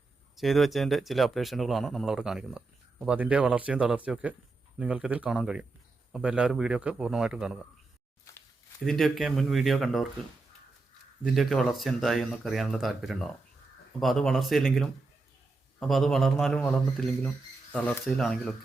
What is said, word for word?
ചെയ്തു വെച്ചതിൻ്റെ ചില അപ്ഡേഷനുകളാണ് നമ്മളവിടെ കാണിക്കുന്നത്. അപ്പോൾ അതിൻ്റെ വളർച്ചയും തളർച്ചയും ഒക്കെ നിങ്ങൾക്കിതിൽ കാണാൻ കഴിയും. അപ്പോൾ എല്ലാവരും വീഡിയോ ഒക്കെ പൂർണ്ണമായിട്ടും കാണുക. ഇതിൻ്റെയൊക്കെ മുൻ വീഡിയോ കണ്ടവർക്ക് ഇതിൻ്റെയൊക്കെ വളർച്ച എന്തായി എന്നൊക്കെ അറിയാനുള്ള താല്പര്യം ഉണ്ടാവും. അപ്പോൾ അത് വളർച്ചയില്ലെങ്കിലും അപ്പോൾ അത് വളർന്നാലും വളർന്നിട്ടില്ലെങ്കിലും തളർച്ചയിലാണെങ്കിലൊക്കെ